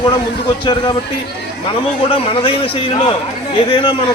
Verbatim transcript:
కూడా ముందుకు వచ్చారు కాబట్టి మనము కూడా మనదైన శైలిలో ఏదైనా మనం